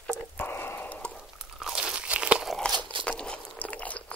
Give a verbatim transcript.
(no speech)